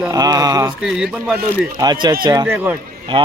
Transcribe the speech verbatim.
ही पण पाठवली. अच्छा अच्छा.